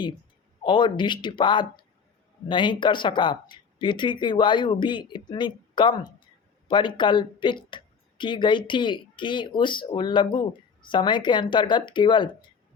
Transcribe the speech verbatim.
और दृष्टिपात नहीं कर सका। पृथ्वी की वायु भी इतनी कम परिकल्पित की गई थी कि उस लघु समय के अंतर्गत केवल